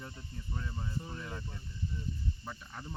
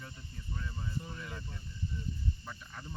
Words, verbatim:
ಹೇಳ್ತೈತಿ ನೀ ಸುಳ್ಳೆ ಸುಳ್ಳೆ ಹೇಳಾಕೈತಿ ಬಟ್ ಅದು